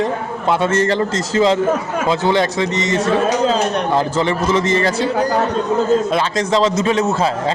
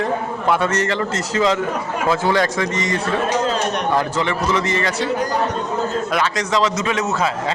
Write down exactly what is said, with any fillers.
পাতা দিয়ে গেল, টিস্যু আর হজমোলা একসাথে দিয়ে গেছিলো, আর জলের বোতলও দিয়ে গেছে। রাকেশ দা আবার দুটো লেবু খায়।